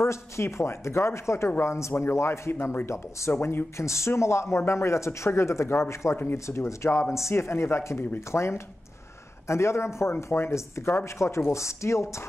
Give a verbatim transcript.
First key point, the garbage collector runs when your live heap memory doubles. So when you consume a lot more memory, that's a trigger that the garbage collector needs to do its job and see if any of that can be reclaimed. And the other important point is the garbage collector will steal